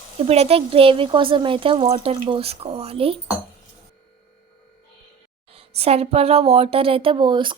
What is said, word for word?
ఇప్పుడైతే గ్రేవీ కోసం అయితే వాటర్ పోసుకోవాలి. సరిపడా వాటర్ అయితే పోసుకో